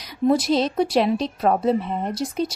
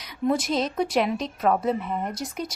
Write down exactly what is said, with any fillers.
मुझे कुछ genetic problem है जिसके